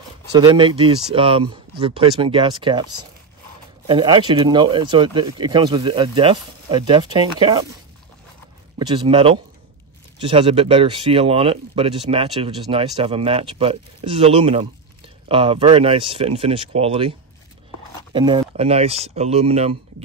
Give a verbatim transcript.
So they make these um, replacement gas caps. And I actually didn't know, so it, it comes with a D E F, a D E F tank cap, which is metal. Just has a bit better seal on it, but it just matches, which is nice to have a match. But this is aluminum. Uh, very nice fit and finish quality. And then a nice aluminum